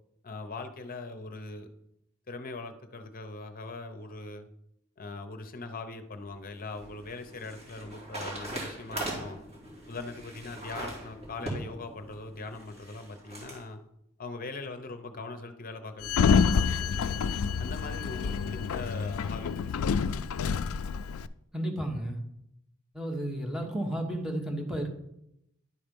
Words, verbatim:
அ வாழ்க்கையில ஒரு திறமைய வளர்த்துக்கிறதுக்காக ஒரு அ ஒரு சின்ன ஹாபிய பண்ணுவாங்க. இல்ல அவங்க வேலை செய்ற இடத்துல ரொம்ப ப நல்ல விஷயமா இருக்கணும். உதாரணத்துக்கு பார்த்தீங்கன்னா, தியானம் காலையில யோகா பண்றதோ, தியானம் பண்றதெல்லாம் பார்த்தீங்கன்னா, அவங்க வேலையில வந்து ரொம்ப கவனம் செலுத்தி வேலை பார்க்கறது. அந்த மாதிரி உங்களுக்கு பிடித்த ஹாபி பத்தி சொல்லுங்க. கண்டிப்பாங்க. அதாவது எல்லாருக்கும் ஹாபின்றது கண்டிப்பா இருக்கு.